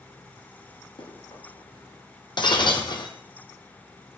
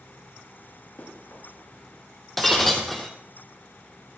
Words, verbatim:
(no speech)